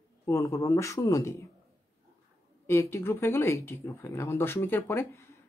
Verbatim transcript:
পূরণ করব আমরা শূন্য দিয়ে। এই একটি গ্রুপ হয়ে গেল, একটি গ্রুপ হয়ে গেল। এখন দশমিকের পরে